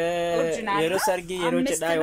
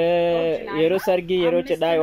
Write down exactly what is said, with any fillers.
yeroo sargii yeroo cidhaa